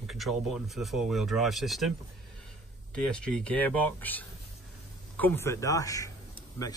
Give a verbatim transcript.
Control button for the four-wheel drive system, D S G gearbox, comfort dash, makes